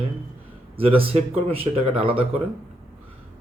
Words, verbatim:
যেটা সেভ করবেন সেই টাকাটা আলাদা করেন,